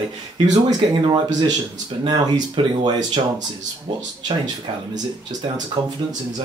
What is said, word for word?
He was always getting in the right positions, but now he's putting away his chances. What's changed for Callum? Is it just down to confidence in his own